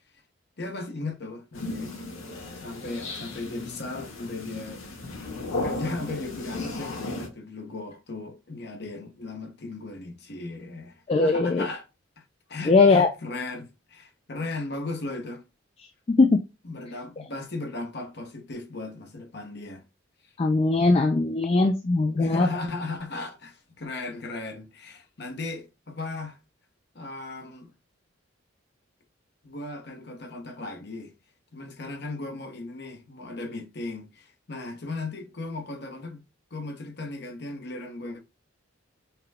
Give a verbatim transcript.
Dia pasti inget tuh nanti sampai sampai dia besar, sampai dia kerja, sampai dia punya anak, dia inget tuh dulu gue waktu ini ada yang nyelamatin gue nih, cie. Iya ya. Keren, keren, bagus loh itu. Berdampak, pasti berdampak positif buat masa depan dia. Amin, amin, semoga. Keren, keren. Nanti apa? Um, gue akan kontak-kontak lagi. Cuman sekarang kan gue mau ini nih, mau ada meeting. Nah, cuman nanti gue mau kontak-kontak, gue mau cerita nih gantian giliran gue